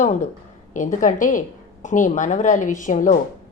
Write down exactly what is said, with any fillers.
ఉండు, ఎందుకంటే నీ మనవరాలి విషయంలో